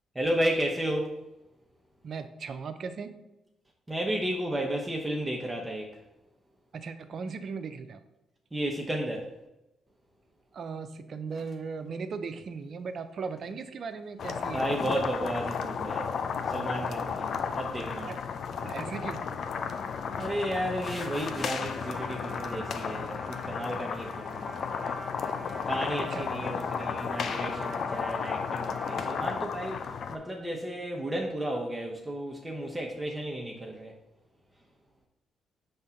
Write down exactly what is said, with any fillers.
Hello भाई, कैसे हो? मैं अच्छा हूँ। आप कैसे हैं? मैं भी ठीक हूँ भाई, बस ये फिल्म देख रहा था एक। अच्छा, कौन सी फिल्म देख रहे थे आप? ये सिकंदर। अ, सिकंदर मैंने तो देखी नहीं है, बट आप थोड़ा बताएंगे इसके बारे में, कैसी है? भाई बहुत बकवास फिल्म है, सलमान खान की, मत देखना। अ- ऐसा क्यों? अरे यार, ये वही यार, एक बीबीडी फिल्म जैसी है, कुछ कमाल का नहीं है फिल्म। कहानी अच्छी नहीं है उतनी, ना डायरेक्शन अच्छा है, ना एक्टिंग अच्छी है। सलमान तो भाई मतलब जैसे वुडन पूरा हो गया है, उसको उसके मुंह से एक्सप्रेशन ही नहीं निकल रहे।